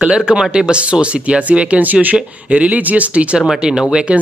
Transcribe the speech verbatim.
clerk માટે બસો સિત્યાસી વેકેન્સીઓ છે, રિલિજિયસ ટીચર માટે નવ વેકેન્સી